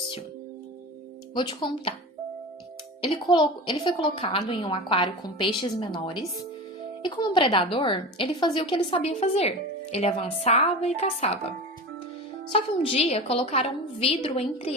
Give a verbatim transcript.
Vou te contar. Ele, colocou, ele foi colocado em um aquário com peixes menores e, como predador, ele fazia o que ele sabia fazer. Ele avançava e caçava. Só que um dia colocaram um vidro entre